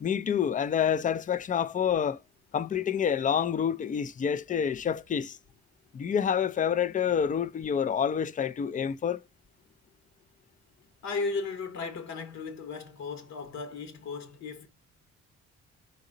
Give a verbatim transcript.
Me too, and the satisfaction of uh, completing a long route is just a chef kiss. Do you have a favorite uh, route you are always try to aim for? I usually do try to connect with the west coast of the east coast if